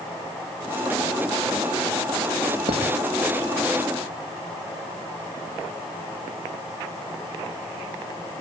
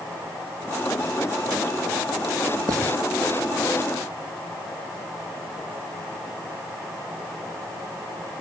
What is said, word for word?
(no speech)